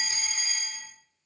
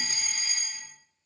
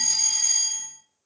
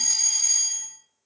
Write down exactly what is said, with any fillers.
(no speech)